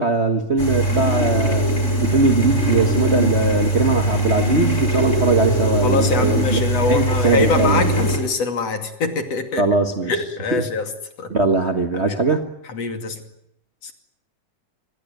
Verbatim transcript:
على الفيلم بتاع الفيلم الجديد اسمه ده لكريم عبد العزيز، ان شاء الله نتفرج عليه سوا خلاص يا عم ماشي، لو السنه هيبقى الجايه معاك يعني. هنزل السينما عادي. خلاص ماشي. ماشي يا اسطى. يلا يا حبيبي، عايز حاجه؟ حبيبي تسلم.